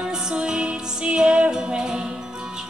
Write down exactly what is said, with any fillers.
Sweet Sierra Range,